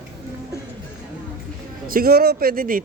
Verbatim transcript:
Siguro pwede dito.